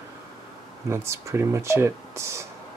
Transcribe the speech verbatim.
And that's pretty much it.